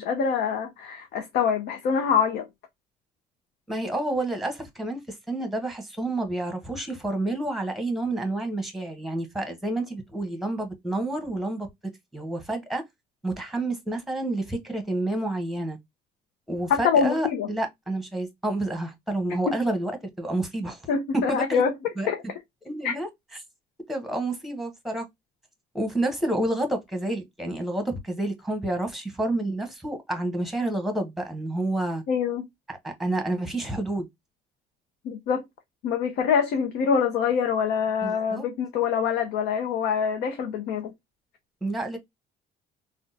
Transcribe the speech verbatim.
مش قادرة أستوعب، باحس إن أنا هاعيط. ما هي آه، هو للأسف كمان في السن ده باحسّهم ما بيعرفوش يفرملوا على أي نوع من أنواع المشاعر، يعني ف زي ما أنتِ بتقولي لمبة بتنوّر ولمبة بتطفي، هو فجأة متحمّس مثلًا لفكرةٍ ما معيّنة، حتى لو وفجأة مصيبة. لأ، أنا مش عايز آه بس حتى لو ما هو أغلب الوقت بتبقى مصيبة أغلب أيوه. الوقت في السن ده بتبقى مصيبة بصراحة. وفي نفس الو والغضب كذلك، يعني الغضب كذلك هو ما بيعرفش يفرمل نفسه عند مشاعر الغضب بقى، إن هو أ أيوه. أ أنا أنا ما فيش حدود. بالضبط، ما بيفرّقش بين كبير ولا صغير ولا بالضبط. بنت ولا ولد ولا إيه، هو داخل بدماغه. لأ ل